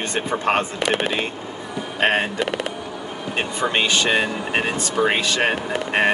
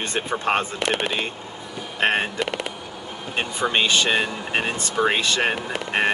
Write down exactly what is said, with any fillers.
use it for positivity and information and inspiration and